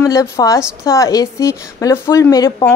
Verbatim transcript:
मतलब फास्ट था एसी, मतलब फुल मेरे पाँव